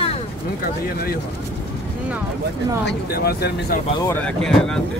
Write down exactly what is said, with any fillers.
Nunca se llena, dijo. No, no. Usted va a ser mi salvadora de aquí en adelante.